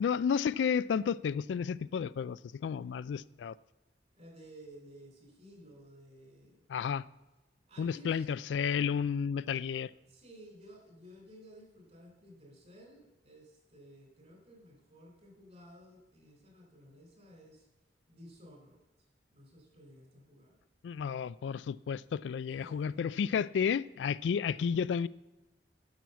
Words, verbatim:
No, no sé qué tanto te gustan ese tipo de juegos, así como más de stealth. Eh, de, de sigilo, de... Ajá. A Un mí me... Splinter Cell, un Metal Gear. Sí, yo, yo llegué a disfrutar Splinter Cell. Este, creo que el mejor que he jugado en esa naturaleza es Dishonored. No sé si lo llegaste a jugar. No, por supuesto que lo llegué a jugar, pero fíjate, aquí, aquí yo también.